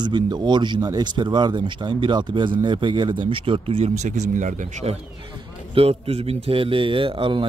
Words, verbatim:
yüz binde orijinal eksper var demiş dayım. bir altı benzin L P G'li demiş. dört yüz yirmi sekiz milyar demiş. Evet. dört yüz bin T L'ye alınan